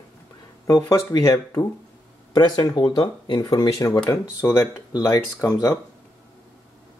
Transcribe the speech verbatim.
Now first we have to press and hold the information button so that lights comes up.